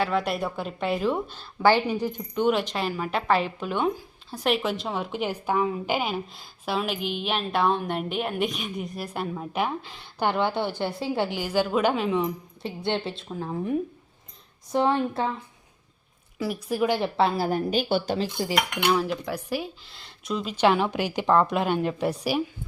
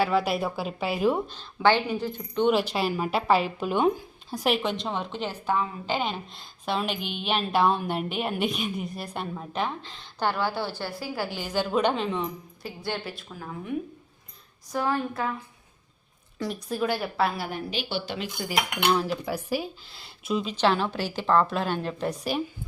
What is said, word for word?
తర్వాత ఇది ఒక రిపేరు, బయట నుంచి చుట్టూరు వచ్చాయన్నమాట పైపులు. సో ఇది కొంచెం వర్క్ చేస్తూ ఉంటే నేను సౌండ్ గీయి అంటా ఉందండి, అందుకే తీసేసాను అనమాట. తర్వాత వచ్చేసి ఇంకా గ్లేజర్ కూడా మేము ఫిక్స్ చేయించుకున్నాము. సో ఇంకా మిక్సీ కూడా చెప్పాను కదండి, కొత్త మిక్సీ తీసుకున్నామని చెప్పేసి చూపించాను, ప్రీతి పాపులర్ అని చెప్పేసి.